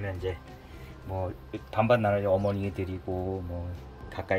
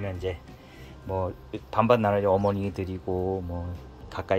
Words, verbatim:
이제 뭐 반반 나눠 어머니 드리고 뭐 가까이